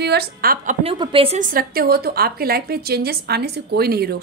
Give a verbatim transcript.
viewers, आप अपने ऊपर पेशेंस रखते हो तो आपके लाइफ में चेंजेस आने से कोई नहीं रोक